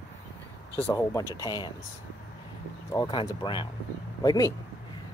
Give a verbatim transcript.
It's just a whole bunch of tans. It's all kinds of brown. Like me.